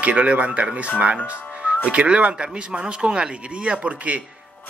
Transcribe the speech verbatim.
quiero levantar mis manos. Hoy quiero levantar mis manos con alegría porque